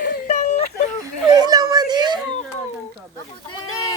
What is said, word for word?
Tanga. May laman yun. Ako din.